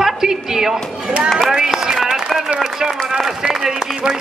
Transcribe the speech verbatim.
Fatti Dio. Bravissima, l'altro anno facciamo una rassegna di tipo